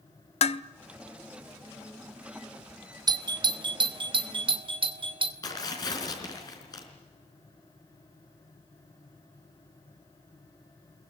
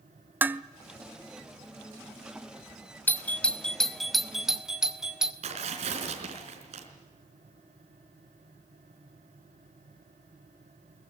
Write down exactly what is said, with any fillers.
(no speech)